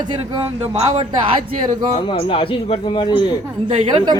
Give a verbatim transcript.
இருக்கும், இந்த மாவட்ட ஆட்சியருக்கும் இந்த இரட்டை